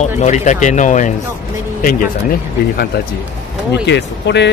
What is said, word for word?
のりたけ農園園芸さんね、ベニーファンタジーにケース、これ